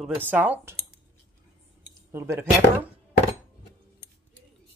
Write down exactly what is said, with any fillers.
little bit of salt, a little bit of pepper,